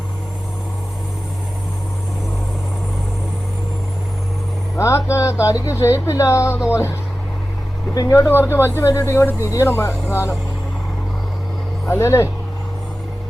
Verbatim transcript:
ആ തടിക്ക് ഷേപ്പില്ല പോലെ. ഇപ്പൊ ഇങ്ങോട്ട് കുറച്ച് വലിച്ചു പറ്റിയിട്ട് ഇങ്ങോട്ട് തിരിയണം സാധനം അല്ലേ?